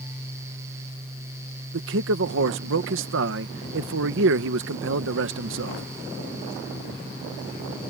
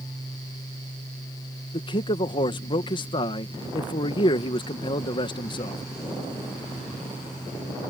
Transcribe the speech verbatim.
The kick of a horse broke his thigh, and for a year he was compelled to rest himself.